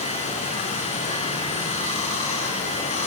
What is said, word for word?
(no speech)